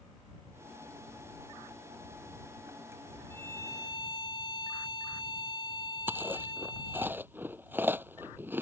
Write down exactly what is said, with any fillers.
(no speech)